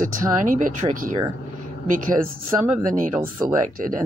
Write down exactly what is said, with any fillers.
a tiny bit trickier because some of the needles selected, and